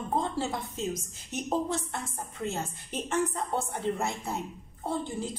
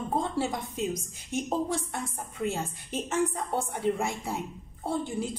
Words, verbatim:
God never fails. He always answers prayers. He answers us at the right time. All you need